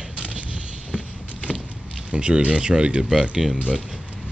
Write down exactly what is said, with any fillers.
I'm sure he's going to try to get back in, but